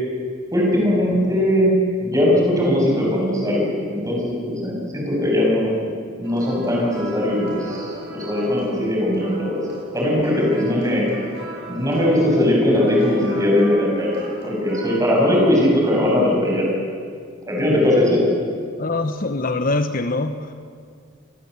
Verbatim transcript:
Últimamente ya no escucho música cuando salgo, entonces pues eh, siento que ya no, no son tan necesarios los, los audífonos así de iluminados. También porque pues no me, no me gusta salir con audífonos el día de hoy en la calle, porque soy paranoico y siento que me van a atropellar. ¿A ti no te pasa eso? No, la verdad es que no.